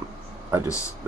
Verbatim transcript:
I just